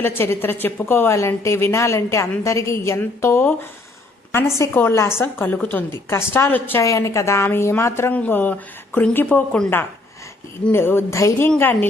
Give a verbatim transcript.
చరిత్ర చెప్పుకోవాలంటే వినాలంటే అందరికీ ఎంతో మానసికోల్లాసం కలుగుతుంది. కష్టాలు వచ్చాయని కదా ఆమె ఏమాత్రం కృంగిపోకుండా ధైర్యంగా